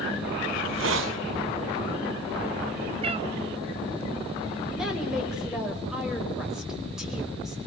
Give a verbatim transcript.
Then he makes it out of iron rust and tears.